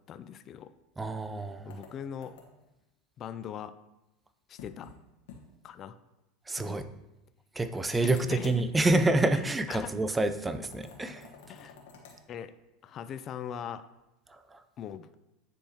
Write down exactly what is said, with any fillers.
たんですけど、あ僕のバンドはしてたかな。すごい。結構精力的に活動されてたんですね。え、ハゼさんはもう